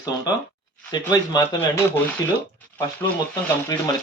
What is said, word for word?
ఉంటాం. Set wise మాత్రమే అండి. హోల్సేల్ ఫస్ట్ లో మొత్తం కంప్లీట్ మనకి